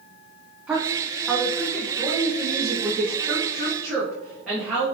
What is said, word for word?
Hark! How the cricket joins the music with his chirp, chirp, chirp, and how